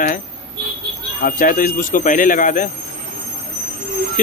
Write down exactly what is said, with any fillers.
है। आप चाहे तो इस बुश को पहले लगा दें।